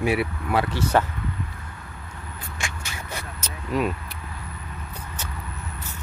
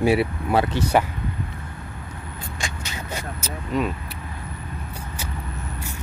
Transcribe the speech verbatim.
mirip markisah. Hmm.